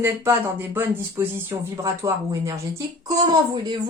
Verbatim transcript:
n'êtes pas dans des bonnes dispositions vibratoires ou énergétiques, comment voulez-vous